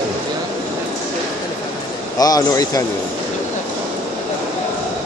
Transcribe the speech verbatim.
اه نوعية ثانية.